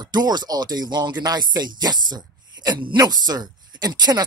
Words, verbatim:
doors all day long, and I say yes, sir, and no, sir, and can I